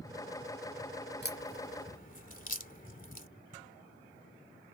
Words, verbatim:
(no speech)